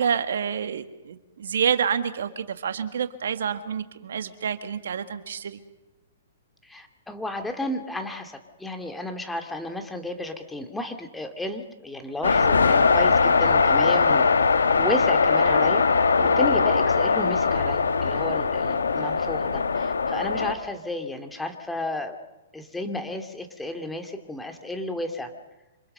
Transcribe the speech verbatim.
آآ زيادة عندِك أو كده، فعشان كده كنت عايزة أعرف منِّك المقاس بتاعِك اللي أنتِ عادةً بتشتريه. هو عادةً على حسب، يعني أنا مش عارفة، أنا مثلًا جايبة جاكيتين، واحد ل L يعني large وكان كويس جدًا وتمام وواسع كمان عليّا، والتاني جايباه إكس إل ومسك عليّا، اللي هو ال المنفوخ ده، فأنا مش عارفة إزاي، يعني مش عارفة إزاي مقاس إكس إل ماسك ومقاس L واسع،